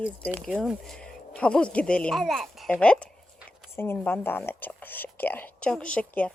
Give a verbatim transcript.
Biz de gün havuz gidelim. Evet. Evet. Senin bandana çok şeker. Çok şeker.